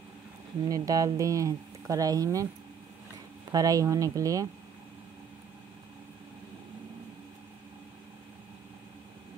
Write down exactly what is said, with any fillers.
हमने डाल दिए हैं कढ़ाई में फ्राई होने के लिए।